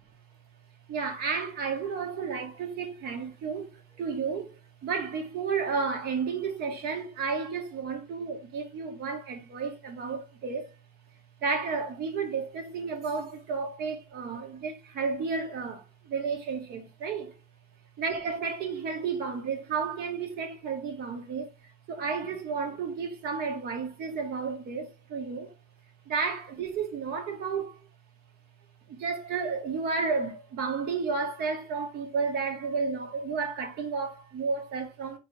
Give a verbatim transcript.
Yeah, and I would also like to say thank you to you. But before uh, ending the session, I just want to give you one advice about this, that uh, we were discussing about the topic, uh, this healthier uh, relationships, right? Like uh, setting healthy boundaries. How can we set healthy boundaries? So I just want to give some advices about this to you. That this is not about just uh, you are bounding yourself from people, that you will not, you are cutting off yourself from